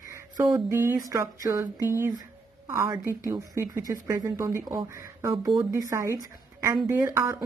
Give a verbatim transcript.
So these structures, these are the tube feet which is present on the uh, both the sides, and there are